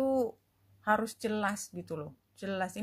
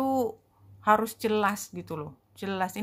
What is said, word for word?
harus jelas gitu loh, jelas.